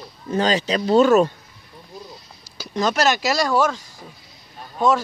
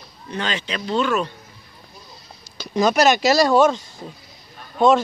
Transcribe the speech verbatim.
No, este es burro. No, pero aquel es horse. Horse.